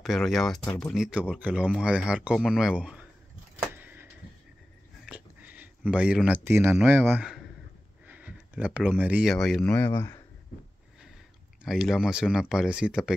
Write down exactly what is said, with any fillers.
pero ya va a estar bonito porque lo vamos a dejar como nuevo. Va a ir una tina nueva, la plomería va a ir nueva. Ahí le vamos a hacer una parecita pequeña.